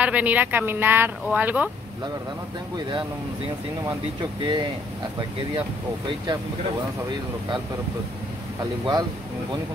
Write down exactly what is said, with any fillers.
venir a caminar o algo? La verdad no tengo idea, no, sí, no me han dicho que hasta qué día o fecha pues, que van a abrir el local, pero pues al igual ningún